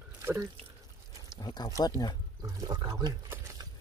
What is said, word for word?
Ở đây. Nó cao phết nha. Ừ, nó cao ghê.